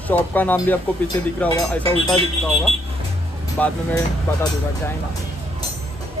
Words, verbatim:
Shop का नाम भी आपको पीछे दिख रहा होगा, ऐसा उल्टा दिखता होगा, बाद में मैं बता दूंगा क्या है ना।